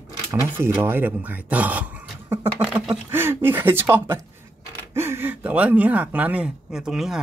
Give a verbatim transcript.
เอาไหมสี่ร้อยเดี๋ยวผมขายต่อ มีใครชอบไหมแต่ว่าอันนี้หักนะเนี่ยเนี่ยตรงนี้หัก